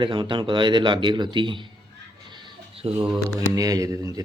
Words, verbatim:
ਤੁਹਾਨੂੰ ਪਤਾ ਇਹਦੇ ਲਾਗੇ ਖਲੋਤੀ ਸੋ ਇੰਨੇ ਅਜੇ ਦੇ ਦਿੰਦੇ